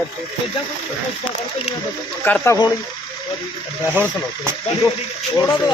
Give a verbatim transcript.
ਕਰਤਾ ਫੋਨ ਜੀ ਹੁਣ ਸੁਣੋ।